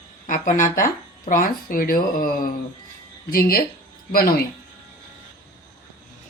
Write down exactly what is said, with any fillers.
आपण आता prawns video झिंगे बनवूया.